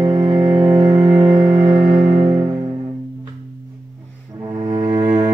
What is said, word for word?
(no speech)